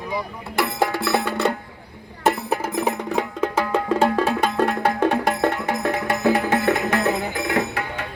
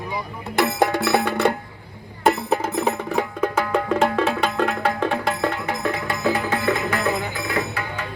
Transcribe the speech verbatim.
(no speech)